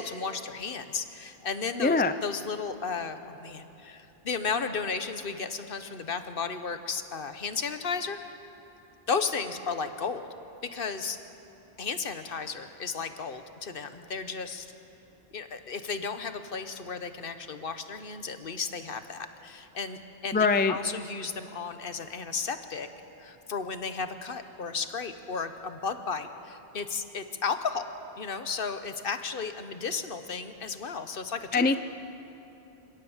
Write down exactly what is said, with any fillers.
to wash their hands. And then those Yeah. those little, uh, oh man, the amount of donations we get sometimes from the Bath and Body Works uh, hand sanitizer, those things are like gold because hand sanitizer is like gold to them. They're just, you know, if they don't have a place to where they can actually wash their hands, at least they have that. And and they can Right. also use them on as an antiseptic for when they have a cut or a scrape or a, a bug bite. It's it's alcohol, you know, so it's actually a medicinal thing as well. So it's like a two. Any